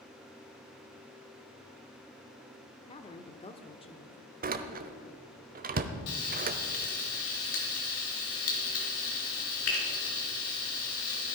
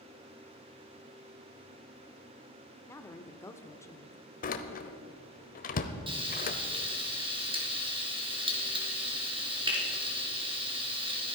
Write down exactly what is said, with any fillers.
Now they're into ghost watching.